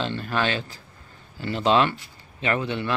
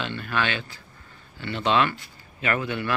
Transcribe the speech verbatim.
نهاية النظام يعود الماء